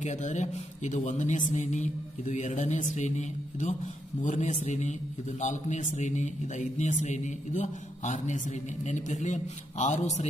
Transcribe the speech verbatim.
ಯಾಕಂದ್ರೆ ಇದು ಒಂದನೇ ಶ್ರೇಣಿ, ಇದು ಎರಡನೇ ಶ್ರೇಣಿ, ಇದು ಮೂರನೇ ಶ್ರೇಣಿ, ಇದು ನಾಲ್ಕನೇ ಶ್ರೇಣಿ, ಇದು ಐದನೇ ಶ್ರೇಣಿ, ಇದು ಆರನೇ ಶ್ರೇಣಿ. ನೆನಪಿರಲಿ, ಆರು ಶ್ರೇಣಿ